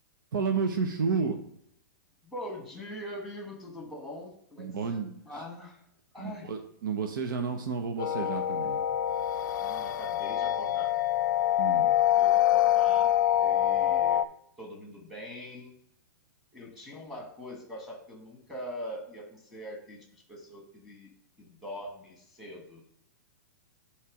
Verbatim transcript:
Fala, meu chuchu. Bom dia, amigo, tudo bom? Como é que você Bom. tá? Ai, bo- Não boceja não, que senão eu vou bocejar também. não, acabei de acordar. Hum. Acabei de acordar e tô dormindo bem. Eu tinha uma coisa que eu achava que eu nunca ia ser aquele tipo de pessoa que, que dorme cedo.